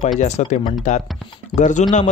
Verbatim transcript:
पाहिजे असं ते म्हणतात. गरजूंना